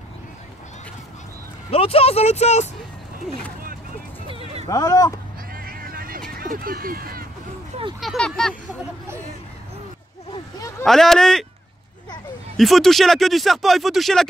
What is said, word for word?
Dans l'autre sens, dans l'autre sens. Bah alors. Allez, allez. Il faut toucher la queue du serpent, il faut toucher la queue.